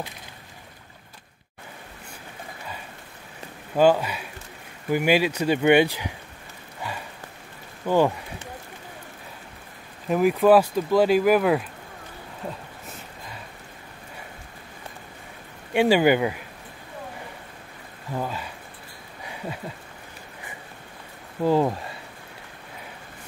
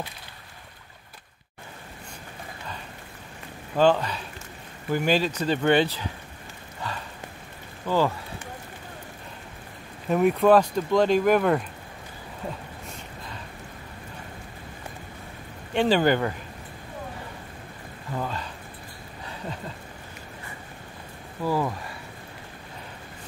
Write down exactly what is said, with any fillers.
Well, we made it to the bridge. Oh, and we crossed the bloody river. In the river. Oh. Oh.